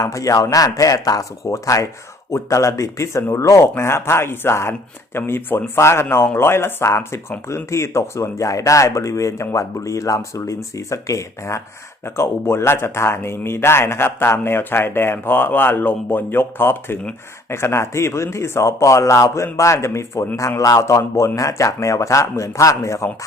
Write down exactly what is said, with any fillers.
พะเยาน่านแพร่ตากสุโขทัยอุตรดิตถ์พิษณุโลกนะฮะภาคอีสานจะมีฝนฟ้าคะนองร้อยละสามสิบของพื้นที่ตกส่วนใหญ่ได้บริเวณจังหวัดบุรีรัมย์สุรินทร์ศรีสะเกษนะฮะแล้วก็อุบลราชธานีมีได้นะครับตามแนวชายแดนเพราะว่าลมบนยกท็อปถึงในขณะที่พื้นที่สป.ลาวเพื่อนบ้านจะมีฝนทางลาวตอนบนนะฮะจากแนวปะทะเหมือนภาคเหนือของ